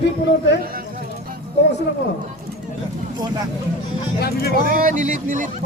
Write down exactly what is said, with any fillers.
Pipunote, kung sila mo? Nilit, nilit.